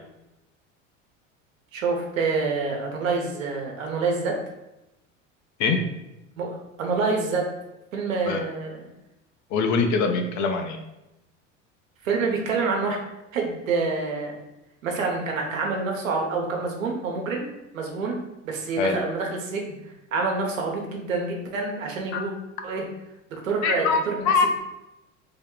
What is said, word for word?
شفت انالايز انالايز ذات. ايه؟ انالايز ذات فيلم آه، قوله لي كده بيتكلم عن ايه؟ فيلم بيتكلم عن واحد آه، مثلا كان عمل نفسه عب- او كان مسجون او مجرم مسجون، بس دخل حلو. لما دخل السجن عمل نفسه عبيط جدا جدا عشان يجيبوا ايه دكتور دكتور نفسي